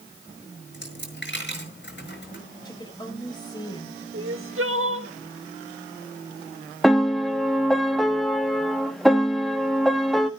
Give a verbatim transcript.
I could only see. Please don't.